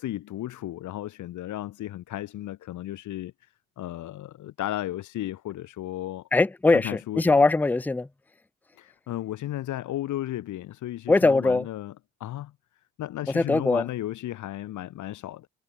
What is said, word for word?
自己独处，然后选择让自己很开心的，可能就是，呃，打打游戏，或者说哎，我也是，看看书你喜欢玩什么游戏呢？嗯，我现在在欧洲这边，所以其我也在实能欧洲。玩的啊？那那我其实在德国。能玩的游戏还蛮蛮少的。